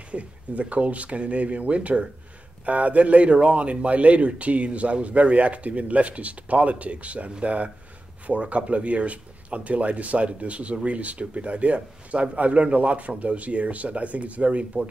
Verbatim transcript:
in the cold Scandinavian winter. Uh, then later on, in my later teens, I was very active in leftist politics, and uh, for a couple of years until I decided this was a really stupid idea. So I've, I've learned a lot from those years, and I think it's very important